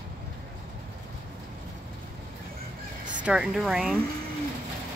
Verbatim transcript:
Starting to rain.